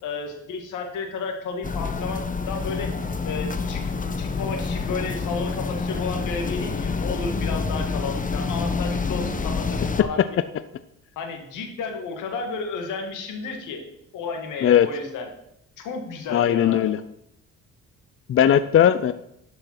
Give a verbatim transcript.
e, geç saatlere kadar kalayım antrenmandan böyle e, çık, çıkmamak için böyle salonu kapatacak olan görevli olur biraz daha kalalım falan. Anahtar güçlü olsun kapatacak falan diye. Hani cidden o kadar böyle özenmişimdir ki o animeye, evet. O yüzden. Çok güzel. Aynen ya. Öyle. Ben hatta